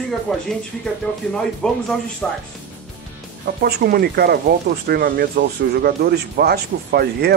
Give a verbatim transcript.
Fica com a gente, fique até o final e vamos aos destaques. Após comunicar a volta aos treinamentos aos seus jogadores, Vasco faz